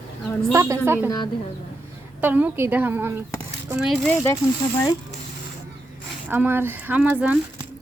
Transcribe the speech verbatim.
তোর মুখই দেখাবো আমি তোমার। এই যে দেখুন সবাই আমার আমাজন